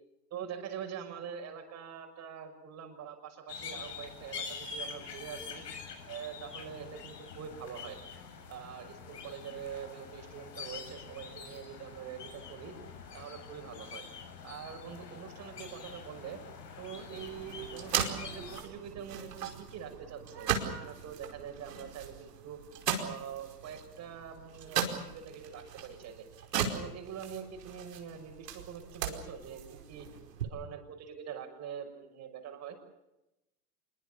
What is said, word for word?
তো দেখা যাবে যে আমাদের এলাকাটা ঘুরলাম বা পাশাপাশি আরো কয়েকটা এলাকা যদি আমরা ঘুরে আসি, আহ, তাহলে এটা কিন্তু খুবই ভালো হয়। আর স্কুল কলেজের যত স্টুডেন্টরা রয়েছে সবাইকে নিয়ে যদি আমরা র্যালিটা করি তাহলে খুবই ভালো হয়। আর বন্ধু, অনুষ্ঠানের যে কথাটা বললে, তো এই অনুষ্ঠানের মধ্যে প্রতিযোগিতার মধ্যে তুমি কি কি রাখতে চাচ্ছো? এখানে তো দেখা যায় যে আমরা চাইলে কিন্তু আহ, কয়েকটা উম, প্রতিযোগিতা কিন্তু রাখতে পারি চাইলে। তো এগুলো নিয়ে কি তুমি উম, নির্দিষ্ট কোনো কিছু বলছো যে কি কি ধরনের প্রতিযোগিতা রাখলে বেটার হয়?